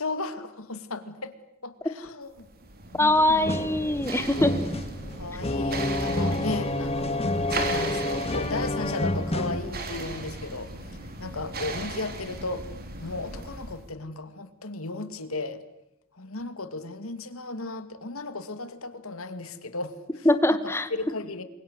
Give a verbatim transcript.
小学校さんねん。かわいい。かわいい。もうね、あの第三者だと可愛いって言うんですけど、なんかこう向き合ってると、もう男の子ってなんか本当に幼稚で、女の子と全然違うなって、女の子育てたことないんですけど、なんか見てる限り